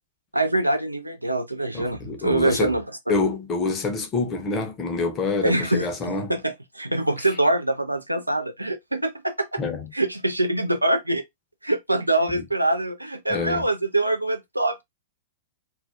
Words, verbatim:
Ah, é verdade, é nível dela, eu tô viajando. Eu Eu tô uso essa, viajando bastante. eu, eu uso essa desculpa, entendeu? Que não deu pra, deu pra chegar só lá. É bom que você dorme, dá pra dar uma descansada. É, Você chega e dorme, pra dar uma respirada. É é. mesmo, você tem um argumento top.